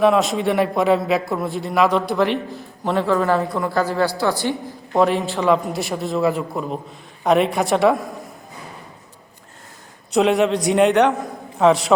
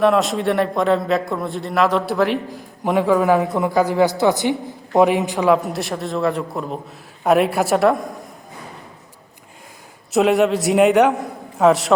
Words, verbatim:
অসুবিধা নাই, পরে আমি ব্যাক করবো। যদি না ধরতে পারি মনে করবেন আমি কোনো কাজে ব্যস্ত আছি, পরে ইনশাল্লাহ আপনাদের সাথে যোগাযোগ করব। আর এই খাঁচাটা চলে যাবে ঝিনাইদহ আর